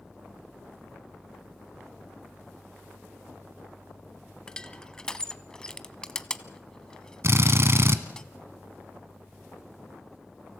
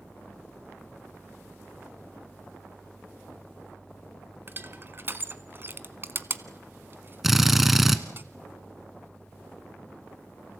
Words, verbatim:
(no speech)